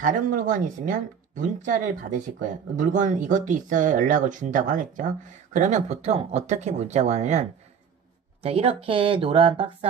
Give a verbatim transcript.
다른 물건이 있으면 문자를 받으실 거예요. 물건 이것도 있어야 연락을 준다고 하겠죠. 그러면 보통 어떻게 문자가 하냐면 자, 이렇게 노란 박스